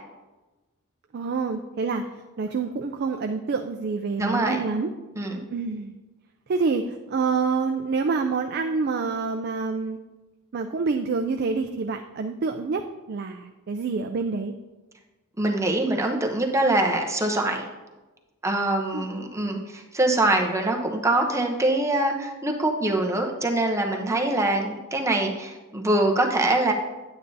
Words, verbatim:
Ồ, thế là nói chung cũng không ấn tượng gì về Đúng món rồi. ăn lắm. Ừm. Ừm. Thế thì, ờ, nếu mà món ăn mà mà mà cũng bình thường như thế đi, thì bạn ấn tượng nhất là cái gì ở bên đấy? Mình nghĩ mình ấn tượng nhất đó là xôi xoài. Ừm. Ờm, ừm, xôi xoài rồi nó cũng có thêm cái, ơ, nước cốt dừa nữa, cho nên là mình thấy là cái này vừa có thể là